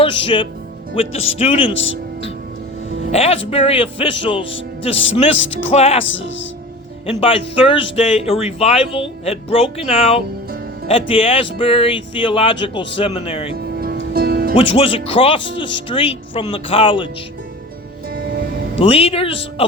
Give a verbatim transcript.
Worship with the students. Asbury officials dismissed classes, and by Thursday, a revival had broken out at the Asbury Theological Seminary, which was across the street from the college. Leaders of